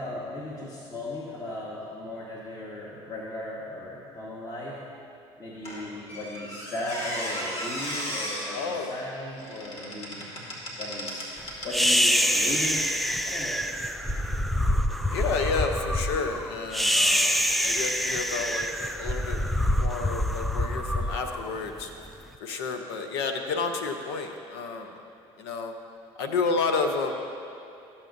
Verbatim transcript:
Uh, maybe just slowly about more of your regular or common life. Maybe what you study or read or Oh, exercise or maybe what you what you do for leisure. I don't know. yeah, yeah, for sure. And um, I guess hear about like a little bit more like where you're from afterwards, for sure. But yeah, to get onto your point, um, you know, I do a lot of uh,